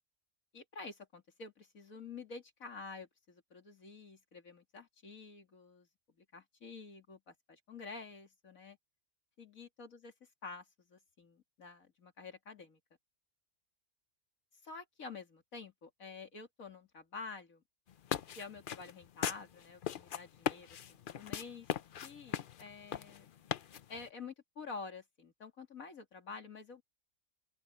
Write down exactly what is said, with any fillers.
E para isso acontecer, eu preciso me dedicar, eu preciso produzir, escrever muitos artigos, publicar artigo, participar de congresso, né, seguir todos esses passos, assim, da de uma carreira acadêmica. Só que ao mesmo tempo, eh, eu tô num trabalho, que é o meu trabalho rentável, né, o que me dá dinheiro, assim, todo mês, que, eh, é é muito por hora, assim, então quanto mais eu trabalho, mais eu